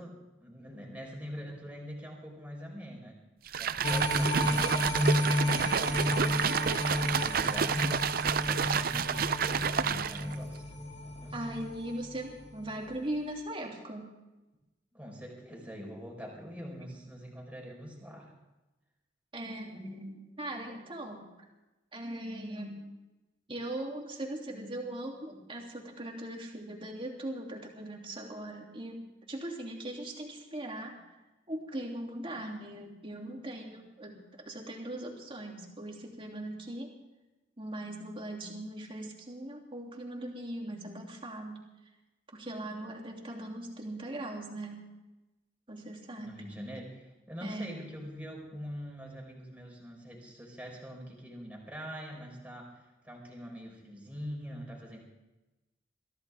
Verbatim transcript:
n- nessa temperatura ainda que é um pouco mais amena. Que é aquela também gosto. Aí você vai pro Rio nessa época. Com certeza, eu vou voltar pro Rio e nos, nos encontraremos lá. É, cara, então, é, eu não sei você, mas eu amo essa temperatura fria. Eu daria tudo pra estar vivendo isso agora. E, tipo assim, aqui a gente tem que esperar o clima mudar, né? Eu não tenho, eu eu só tenho duas opções. Ou esse clima daqui, mais nubladinho e fresquinho, ou o clima do Rio, mais abafado. Porque lá agora deve estar dando uns trinta graus, né? Você No Rio sabe. de Janeiro? Eu não sei, É, porque eu vi alguns amigos meus nas redes sociais falando que queriam ir na praia, mas tá, tá um clima meio friozinho, não tá fazendo